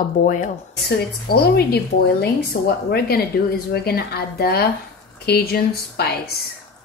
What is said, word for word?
a boil. So it's already boiling. So what we're gonna do is we're gonna add the Cajun spice.